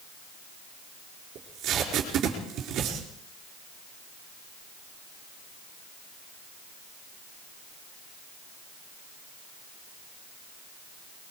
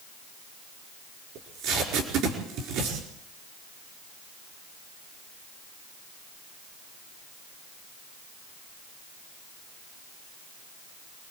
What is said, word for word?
(no speech)